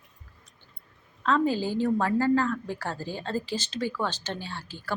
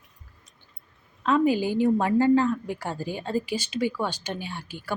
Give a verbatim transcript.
ಆಮೇಲೆ ನೀವು ಮಣ್ಣನ್ನು ಹಾಕಬೇಕಾದ್ರೆ ಅದಕ್ಕೆ ಎಷ್ಟು ಬೇಕೋ ಅಷ್ಟನ್ನೇ ಹಾಕಿ.